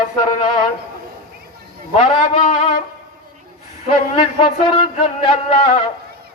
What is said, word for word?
বরাবর চল্লিশ বছরের জন্য আল্লাহ